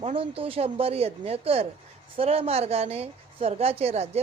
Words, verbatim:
म्हणून तू शंभर यज्ञ कर, सरळ मार्गाने स्वर्गाचे राज्य